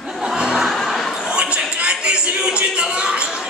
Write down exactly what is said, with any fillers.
О, чекайте, звучить дала!